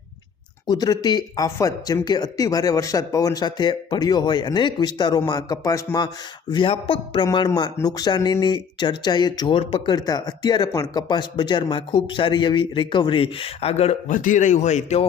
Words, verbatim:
કુદરતી આફત જેમ કે અતિ ભારે વરસાદ પવન સાથે પડ્યો હોય અનેક વિસ્તારોમાં કપાસમાં વ્યાપક પ્રમાણમાં નુકસાનીની ચર્ચાએ જોર પકડતા અત્યારે પણ કપાસ બજારમાં ખૂબ સારી એવી રિકવરી આગળ વધી રહી હોય તેવો